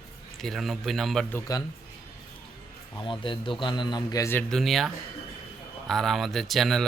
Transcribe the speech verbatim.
তিরানব্বই নাম্বার দোকান। আমাদের দোকানের নাম গ্যাজেট দুনিয়া, আর আমাদের চ্যানেল